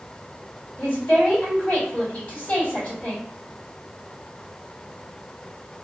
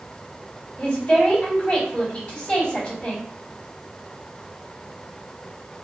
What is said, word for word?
It is very ungrateful of you to say such a thing."